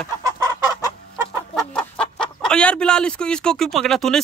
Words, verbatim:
यार बिलाल इसको इसको क्यों पकड़ा तूने?